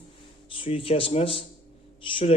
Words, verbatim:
Suyu kesmez. Sürekli